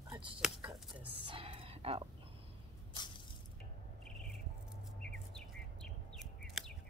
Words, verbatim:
Let's just cut this out.